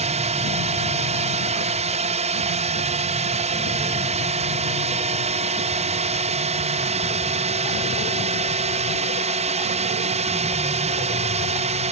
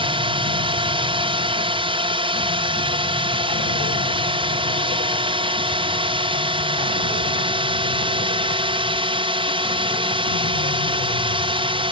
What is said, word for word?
(no speech)